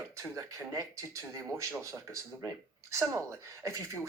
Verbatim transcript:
to, they're connected to the emotional circuits of the brain. Similarly, if you feel